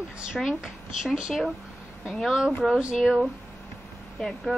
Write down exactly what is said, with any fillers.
Shrink, shrinks you. And yellow grows you. Yeah, it grows.